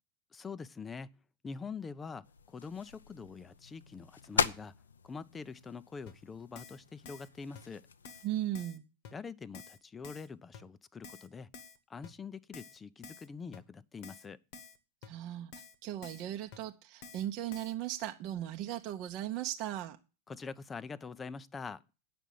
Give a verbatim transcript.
そうですね。日本では子ども食堂や地域の集まりが困っている人の声を拾う場として広がっています。うん。誰でも立ち寄れる場所を作ることで安心できる地域づくりに役立っています。ああ、今日はいろいろと勉強になりました。どうもありがとうございました。こちらこそありがとうございました。